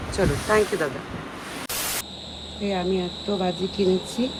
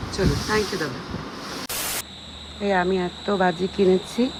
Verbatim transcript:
চলো, thank you দাদা। এই আমি এত বাজি কিনেছি।